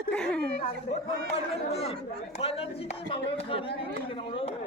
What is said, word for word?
วันนั้นที่นี่มาเลยค่ะที่นี่กันเอาเลย